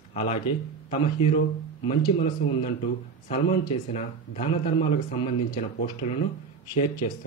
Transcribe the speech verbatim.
అలాగే తమ హీరో మంచి మనసు ఉందంటూ సల్మాన్ చేసిన దాన ధర్మాలకు సంబంధించిన పోస్టులను షేర్ చేస్తున్నారు.